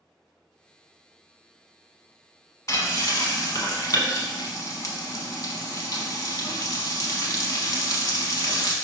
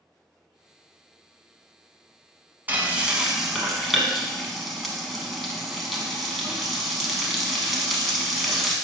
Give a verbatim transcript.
(no speech)